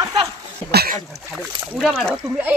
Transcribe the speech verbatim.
उड्या मारतो तुम्ही.